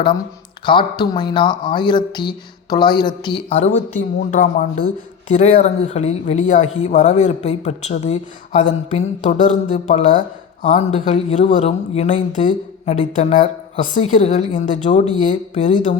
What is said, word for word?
படம் காட்டு மைனா ஆயிரத்தி தொள்ளாயிரத்தி அறுபத்தி மூன்றாம் ஆண்டு திரையரங்குகளில் வெளியாகி வரவேற்பை பெற்றது. அதன் பின் தொடர்ந்து பல ஆண்டுகள் இருவரும் இணைந்து நடித்தனர். ரசிகர்கள் இந்த ஜோடியை பெரிதும்